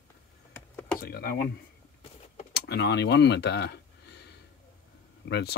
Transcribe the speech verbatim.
So you got that one. An Arnie one with uh, red